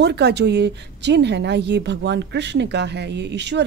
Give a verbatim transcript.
मोर का जो ये चिन्ह है ना, ये भगवान कृष्ण का है, ये ईश्वर